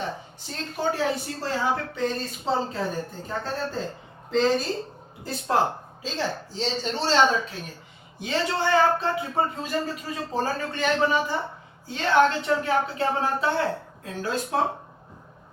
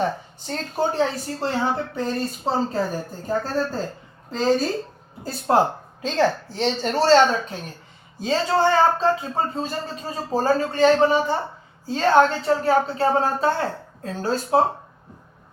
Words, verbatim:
Seed coat या इसी को यहाँ पे पेरिस्पर्म कह देते हैं। क्या कह देते हैं? पेरिस्पर्म। ठीक है, ये जरूर याद रखेंगे। ये जो है आपका ट्रिपल फ्यूजन के थ्रू जो पोलर न्यूक्लियाई बना था, ये आगे चल के आपका क्या बनाता है? एंडोस्पर्म।